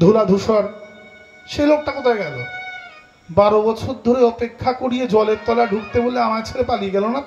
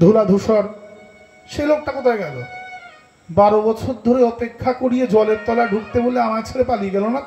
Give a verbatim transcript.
ধুলা ধূসর, সে লোকটা কোথায় গেল? বারো বছর ধরে অপেক্ষা করিয়ে জলের তলায় ঢুকতে বলে আমার ছেলে পালিয়ে গেল না।